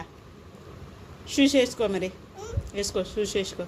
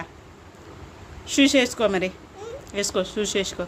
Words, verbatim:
Shoes వేసుకో, మరి వేసుకో, షూస్ వేసుకో.